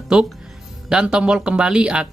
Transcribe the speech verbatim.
ketuk dan tombol kembali akan